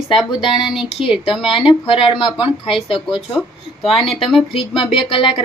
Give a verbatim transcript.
સાબુદાણાની ખીર તમે આને ફરાળમાં પણ ખાઈ શકો છો. તો આને તમે ફ્રીજમાં બે કલાક